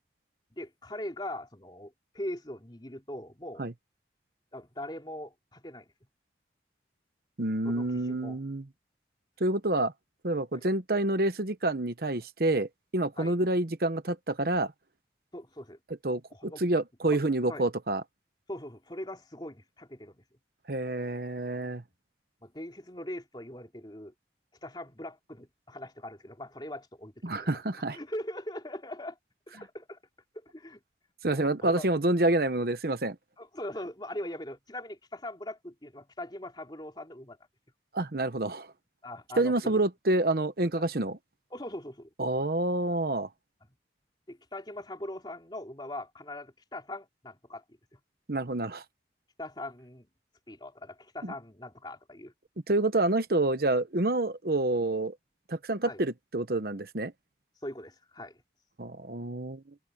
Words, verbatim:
で、彼がそのペースを握ると、もはい。うあ誰も勝てないんですよ。うーどの機種も。ん。ということは、例えばこう全体のレース時間に対して、今こはい。のぐらい時間が経ったから、そそうです。えっと、ここの、次はこういうこ、ふうに動はい。こうとか。そうそうそう、それがすごいんです。長けてるんですよ。へえ。まあ、伝説のレースと言われている北サンブラックの話とかあるんですけど、まあ、それはちょっと置いときましょう。はい。すみません。わまあ、まあ、私がも存じ上げないものですいません。そうそう、まあ、あれはやめろ。ちなみに北サンブラックっていうのは北島三郎さんの馬なんですよ。あ、なるほど。あ、あ北島三郎の古い。って、あの、演歌歌手の。そうそうそうそう。ああ、で、北島三郎さんの馬は必ず北さんなんとかっていうんですよ。なるほど、なるほ北さんスピードとか、北さんなんとかとかいう。ど。ということは、あの人、じゃあ、馬をたくさん飼っはい。てるってことなんですね。そういうことです。はい。ああ。